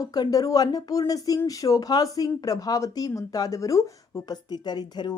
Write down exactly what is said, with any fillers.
ಮುಖಂಡರು ಅನ್ನಪೂರ್ಣ ಸಿಂಗ್, ಶೋಭಾ ಸಿಂಗ್, ಪ್ರಭಾವತಿ ಮುಂತಾದವರು ಉಪಸ್ಥಿತರಿದ್ದರು.